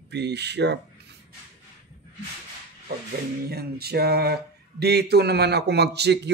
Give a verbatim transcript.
Bishop. Pag ganyan siya. Dito naman ako mag-check